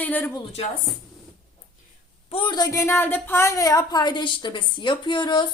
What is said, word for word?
sayıları bulacağız. Burada genelde pay veya payda eşitlemesi yapıyoruz.